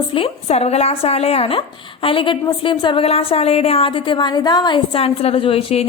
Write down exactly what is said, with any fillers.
മുസ്ലിം സർവകലാശാലയാണ്. അലിഗഡ് മുസ്ലിം സർവകലാശാലയുടെ ആദ്യത്തെ വനിതാ വൈസ് ചാൻസലർ ചോദിച്ചു കഴിഞ്ഞാൽ